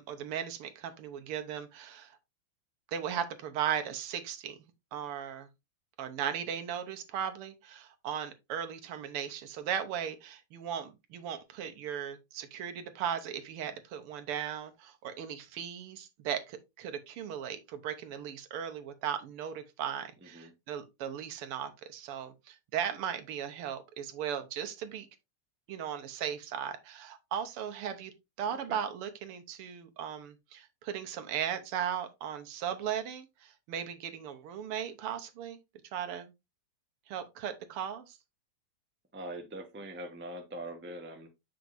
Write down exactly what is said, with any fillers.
or the management company would give them they would have to provide a sixty or or ninety day notice probably on early termination. So that way you won't you won't put your security deposit if you had to put one down or any fees that could could accumulate for breaking the lease early without notifying Mhm. the the leasing office. So that might be a help as well just to be, you know, on the safe side. Also, have you thought Okay. about looking into um putting some ads out on subletting, maybe getting a roommate possibly to try to help cut the cost? I definitely have not thought of it. I'm